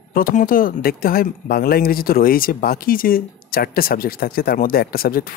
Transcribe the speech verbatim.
প্রথমত দেখতে হয় বাংলা ইংরেজি তো রয়েইছে, বাকি যে চারটে সাবজেক্ট থাকছে তার মধ্যে একটা সাবজেক্ট